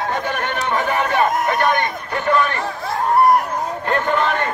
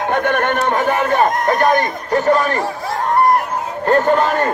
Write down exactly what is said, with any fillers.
हजार हजार